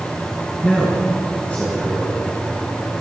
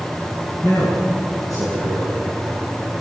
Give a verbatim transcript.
"No," said the girl.